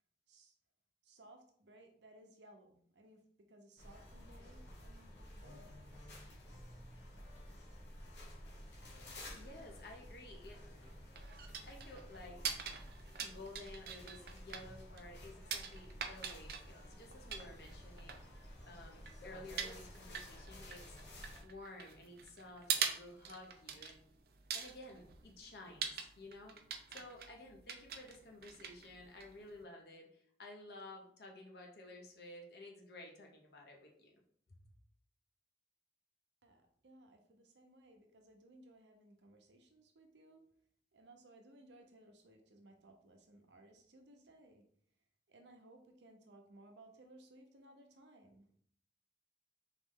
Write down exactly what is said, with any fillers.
soft, bright, that is yellow. I mean, because it's soft. Yes, I agree. It, I feel like golden or this yellow part is exactly the way it feels. Just as we were mentioning um, earlier in this conversation, it's warm and it's soft, it will hug you, and, and again, it shines, you know? So again, thank you for this conversation. I really loved it. I love talking about Taylor Swift, and it's great talking about it with you. Yeah, yeah, I feel the same way because I do enjoy having conversations with you. And also, I do enjoy Taylor Swift. She's my top listen artist till this day. And I hope we can talk more about Taylor Swift another time.